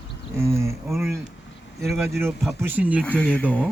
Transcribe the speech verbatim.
예, 오늘 여러 가지로 바쁘신 일정에도